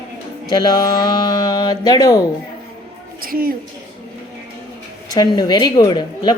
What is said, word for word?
ચલો દડો છન્નું. છન્નું વેરી ગુડ.